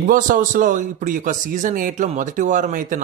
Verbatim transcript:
big boss house లో ఇప్పుడు ఈ సీజన్ ఎయిట్ లో మొదటి వారం అయితే